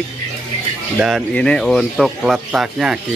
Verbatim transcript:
Dan ini untuk letaknya